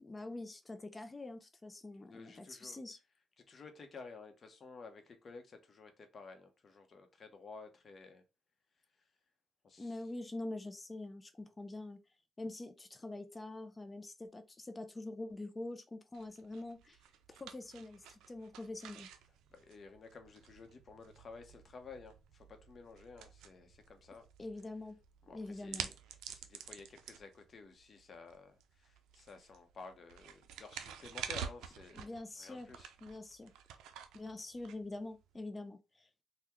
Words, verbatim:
Bah oui, toi, tu es carré, hein, de toute façon, il Heu, y a j'ai pas de toujours souci. j'ai toujours été carré, hein, et de toute façon, avec les collègues, ça a toujours été pareil, hein, toujours de très droit, très on Mais s oui, je non, mais je sais, hein, je comprends bien, heu, même si tu travailles tard, heu, même si tu es pas t c'est pas toujours au bureau, je comprends, hein, c'est vraiment professionnel, strictement professionnel. Bah et Irina, comme je l'ai toujours dit, pour moi, le travail, c'est le travail, hein. Faut pas tout mélanger, hein, c'est c'est comme ça. Évidemment, Bon, après, si évidemment. si des fois il y a quelques à côté aussi, ça, ça, ça on parle de d'heures supplémentaires, hein, Bien c'est rien de sûr, plus. bien sûr, bien sûr, évidemment, évidemment.